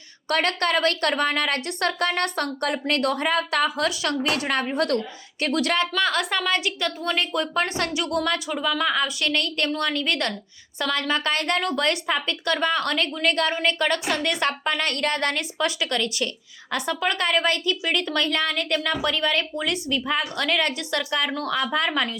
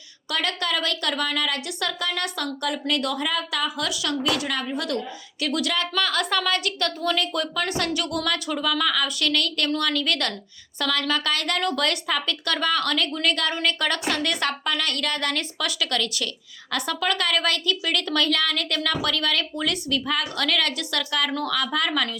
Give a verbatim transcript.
કડક કાર્યવાહી કરવાના રાજ્ય સરકારના સંકલ્પને દોહરાવતા હર્ષ સંઘવીએ જણાવ્યું હતું કે ગુજરાતમાં અસામાજિક તત્વોને કોઈપણ સંજોગોમાં છોડવામાં આવશે નહીં. તેમનું આ નિવેદન સમાજમાં કાયદાનો ભય સ્થાપિત કરવા અને ગુનેગારોને કડક સંદેશ આપવાના ઈરાદાને સ્પષ્ટ કરે છે. આ સફળ કાર્યવાહીથી પીડિત મહિલા અને તેમના પરિવારે પોલીસ વિભાગ અને રાજ્ય સરકારનો આભાર માન્યો